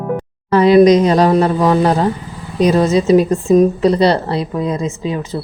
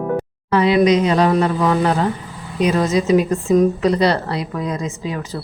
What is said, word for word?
Hi అండి, ఎలా ఉన్నారు? బాగున్నారా? ఈరోజైతే మీకు సింపుల్గా అయిపోయే రెసిపీ ఒకటి చూపిస్తాను.